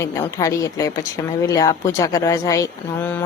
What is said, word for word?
ઉઠાડી એટલે પછી અમે વહેલા પૂજા કરવા જાય. હું